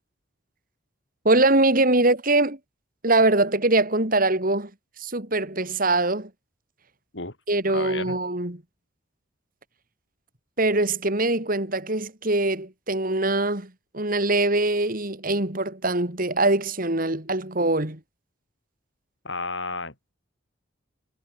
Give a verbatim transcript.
Hola, Migue, mira que la verdad te quería contar algo súper pesado, Uf, a ver. pero, pero es que me di cuenta que es que tengo una, una leve y, e importante adicción al alcohol. Ah,